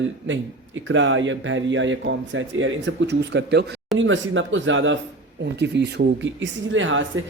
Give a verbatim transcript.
नहीं इकरा या बहरिया या कॉम साइंस एयर इन सब को चूज़ करते हो, यूनिवर्सिटी में आपको ज़्यादा उनकी फ़ीस होगी। इसी लिहाज से